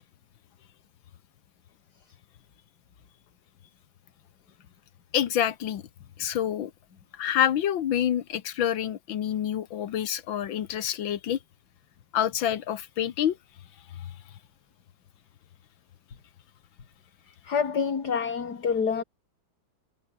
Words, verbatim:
Exactly. So, have you been exploring any new hobbies or interests lately outside of painting? Have been trying to learn